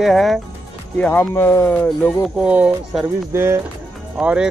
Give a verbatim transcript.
है कि हम लोगों को सर्विस दें और एक